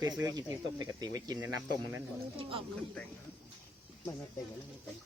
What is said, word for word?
ไปซื้อกินที่ต้มแต่กะติไว้กินในน้ำต้มมันนั้นหมดไม่ไม่เต็งไม่ไม่เต็ง